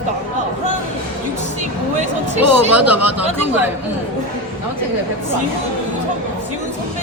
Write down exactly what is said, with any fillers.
한 육십오에서 칠십. 어 맞아 맞아. 그런 거래. 응. 나한테 그래 백 퍼센트. 지훈 선배